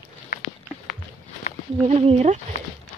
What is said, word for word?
Iyan ang hirap.